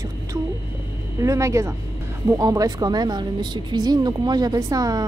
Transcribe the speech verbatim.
sur tout le magasin. Bon, en bref quand même, hein, le monsieur cuisine. Donc moi j'appelle ça un,